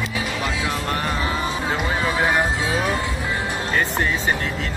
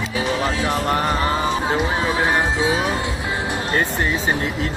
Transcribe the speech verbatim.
Wakalah, doa lo bilang aku, ese ese ni